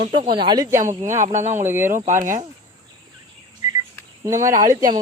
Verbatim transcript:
மட்டும் கொஞ்சம் அழுத்தி அமுக்குங்க, அப்படின்னா தான் உங்களுக்கு ஏறும். பாருங்கள், இந்த மாதிரி அழுத்தி அமுக்கு.